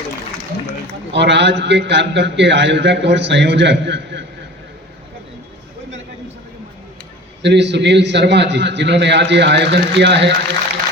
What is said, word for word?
और आज के कार्यक्रम के आयोजक और संयोजक श्री सुनील शर्मा जी, जिन्होंने आज ये आयोजन किया है।